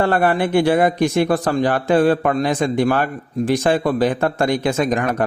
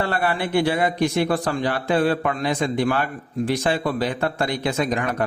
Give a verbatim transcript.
लगाने की जगह किसी को समझाते हुए पढ़ने से दिमाग विषय को बेहतर तरीके से ग्रहण करता है।